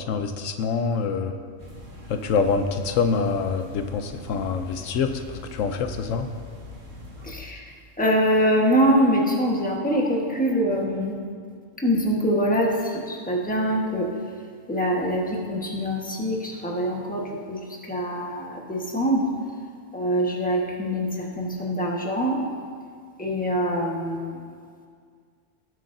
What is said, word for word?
Investissement, euh, là tu vas avoir une petite somme à dépenser, enfin à investir, c'est pas ce que tu vas en faire, c'est ça? Euh, non, mais tu sais, on faisait un peu les calculs euh, en disant que voilà, si tout se passe bien, que la, la vie continue ainsi, que je travaille encore du coup jusqu'à décembre, euh, je vais accumuler une certaine somme d'argent et, euh,